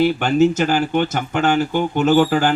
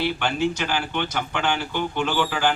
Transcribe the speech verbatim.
బంధించడానికో చంపడానికో కూలగొట్టడానికో